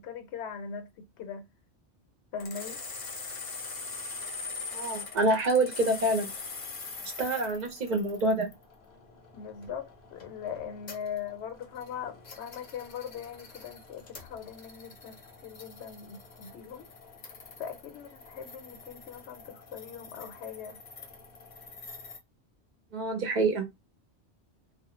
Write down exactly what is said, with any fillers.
فكري كده على نفسك كده، فاهماني؟ اه انا هحاول كده فعلا اشتغل على نفسي في الموضوع ده. بالظبط، لان برضه فاهمة مهما كان برضه يعني كده انت اكيد حوالين منك ناس كتير جدا بتحبيهم، فاكيد مش هتحبي انك انت مثلا تخسريهم او حاجة. اه دي حقيقة.